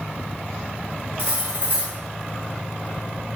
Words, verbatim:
(no speech)